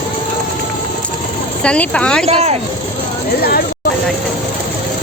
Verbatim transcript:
సందీప్ ఆడుకో